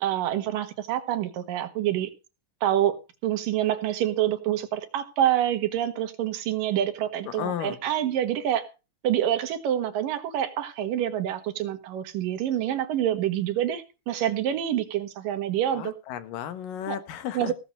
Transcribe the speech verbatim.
eee, informasi kesehatan gitu, kayak aku jadi tahu fungsinya magnesium itu untuk tubuh seperti apa gitu kan, terus fungsinya dari protein itu ngapain Heeh. aja, jadi kayak lebih aware ke situ. Makanya aku kayak, "Ah, kayaknya daripada aku cuma tahu sendiri, mendingan aku juga bagi juga deh, nge-share juga nih, bikin sosial media Wah, untuk" keren he banget. ngasih